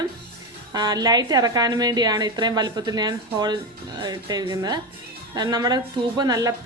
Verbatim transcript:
Light ഇറക്കാൻ വേണ്ടിയാണ് ഇത്രയും വലുപ്പത്തിൽ ഞാൻ ഹോൾ ഇട്ടിരിക്കുന്നത്. നമ്മുടെ ട്യൂബ് നല്ല